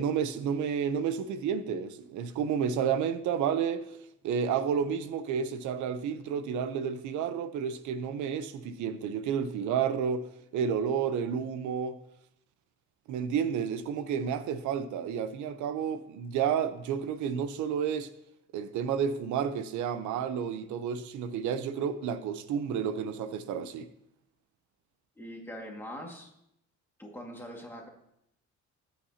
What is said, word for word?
no me, es- no me, no me es suficiente. Es, es como me sabe a menta, ¿vale? Eh, hago lo mismo que es echarle al filtro, tirarle del cigarro, pero es que no me es suficiente. Yo quiero el cigarro, el olor, el humo. ¿Me entiendes? Es como que me hace falta. Y al fin y al cabo, ya yo creo que no solo es el tema de fumar que sea malo y todo eso, sino que ya es, yo creo, la costumbre lo que nos hace estar así. Y que además, tú cuando sales a la